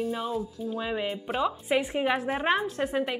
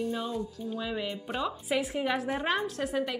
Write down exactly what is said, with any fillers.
Note nueve Pro, seis gigas de RAM, sesenta y